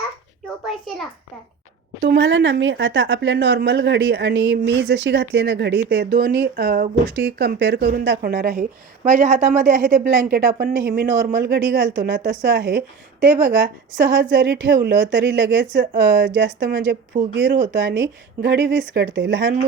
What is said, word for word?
पैसे लागतात. तुम्हाला ना मी आता आपल्या नॉर्मल घडी आणि मी जशी घातली ना घडी ते दोन्ही गोष्टी कंपेअर करून दाखवणार आहे. माझ्या हातामध्ये आहे ते ब्लँकेट, आपण नेहमी नॉर्मल घडी घालतो ना तसं आहे ते. बघा, सहज जरी ठेवलं तरी लगेच जास्त म्हणजे फुगीर होतं आणि घडी विस्कटते. लहान